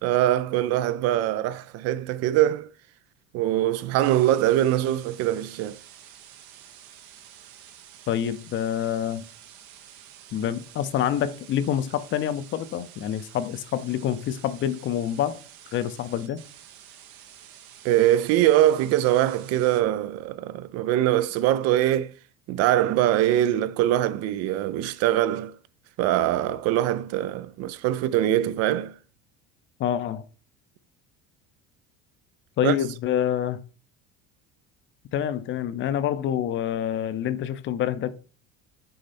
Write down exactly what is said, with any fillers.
فكل واحد بقى راح في حتة كده، وسبحان الله اتقابلنا صدفة كده في الشارع. طيب آه، ب- اصلا عندك ليكم اصحاب تانية مرتبطة، يعني اصحاب اصحاب ليكم، في اصحاب بينكم وبين بعض غير صاحبك ده؟ آه، في اه في كذا واحد كده آه، ما بيننا، بس برضه ايه، انت عارف بقى ايه، ال- كل واحد بي آه، بيشتغل، فكل واحد آه، مسحول في دنيته، فاهم. اه. بس طيب آه، تمام تمام. انا برضو آه، اللي انت شفته امبارح ده